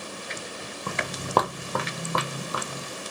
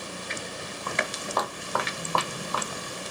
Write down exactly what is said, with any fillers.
(no speech)